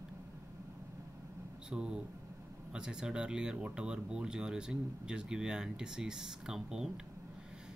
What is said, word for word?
So as I said earlier, whatever bowls you are using, just give you anti-seize compound